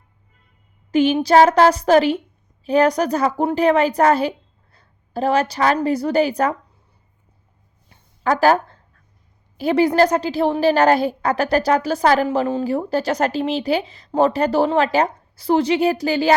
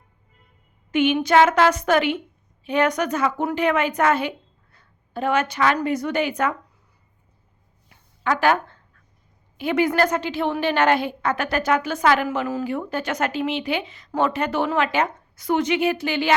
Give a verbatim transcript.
तीन चार तास तरी हे असं झाकून ठेवायचं आहे. रवा छान भिजू द्यायचा. आता हे भिजण्यासाठी ठेवून देणार आहे. आता त्याच्यातलं सारण बनवून घेऊ. त्याच्यासाठी मी इथे मोठ्या दोन वाट्या सुजी घेतलेली आहे.